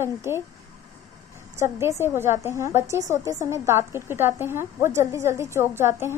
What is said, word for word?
रंग के चकदे से हो जाते हैं। बच्चे सोते समय दांत किटकिटाते हैं, वो जल्दी जल्दी चौंक जाते हैं।